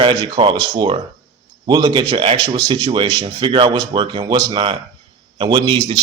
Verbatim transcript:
strategy call is for. We'll look at your actual situation, figure out what's working, what's not, and what needs to